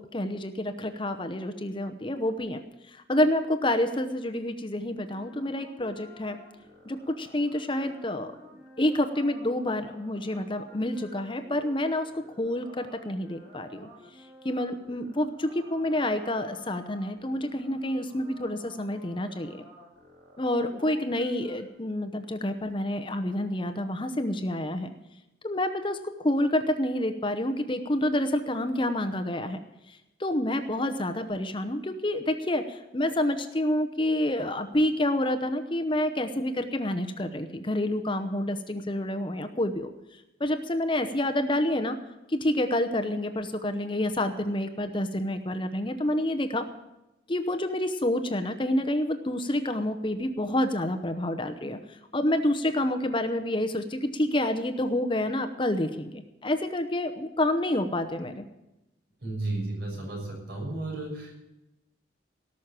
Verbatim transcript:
कह लीजिए कि रख-रखाव वाली जो चीज़ें होती हैं वो भी हैं। अगर मैं आपको कार्यस्थल से जुड़ी हुई चीज़ें ही बताऊँ तो मेरा एक प्रोजेक्ट है जो कुछ नहीं तो शायद अ, एक हफ़्ते में दो बार मुझे मतलब मिल चुका है, पर मैं ना उसको खोल कर तक नहीं देख पा रही हूँ कि मैं उम, वो चूँकि वो मेरे आय का साधन है तो मुझे कहीं न कहीं उसमें भी थोड़ा-सा समय देना चाहिए। और वो एक नई अ, मतलब जगह पर मैंने आवेदन दिया था, वहाँ से मुझे आया है। तो मैं पता उसको खोल कर तक नहीं देख पा रही हूँ कि देखूँ तो दरअसल काम क्या माँगा गया है। तो मैं बहुत ज़्यादा परेशान हूँ क्योंकि देखिए, मैं समझती हूँ कि अभी क्या हो रहा था ना कि मैं कैसे भी करके मैनेज कर रही थी। घरेलू काम हो, डस्टिंग से जुड़े हों या कोई भी हो। पर जब से मैंने ऐसी आदत डाली है ना कि ठीक है कल कर लेंगे, परसों कर लेंगे या सात दिन में एक बार, दस दिन में एक बार कर लेंगे, तो मैंने ये देखा कि वो जो मेरी सोच है ना, कहीं न कहीं वो दूसरे कामों पे भी बहुत ज़्यादा प्रभाव डाल रही है। अब मैं दूसरे कामों के बारे में भी यही सोचती हूँ कि ठीक है, आज ये तो हो गया ना, अब कल देखेंगे। ऐसे करके वो काम नहीं हो पाते मेरे। जी, जी, मैं समझ सकता हूँ और